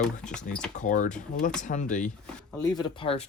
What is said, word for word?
Just needs a cord. Well, that's handy. I'll leave it apart